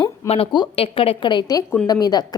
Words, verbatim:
మనకు ఎక్కడెక్కడైతే కుండ మీద